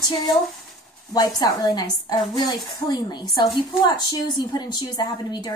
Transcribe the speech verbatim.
material wipes out really nice, uh, really cleanly. So if you pull out shoes and you put in shoes that happen to be dirty,